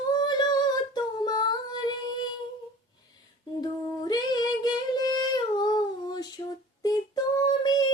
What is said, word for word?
হলো তোমারে, দূরে গেলেও সত্যি তুমি